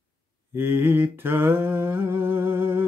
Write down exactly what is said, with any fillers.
eternal.